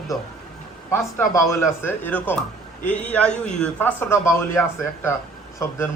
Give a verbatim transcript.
পাঁচটা বাউল আছে এরকম এ ই আই ইউ পাঁচটা বাউলই আছে একটা শব্দের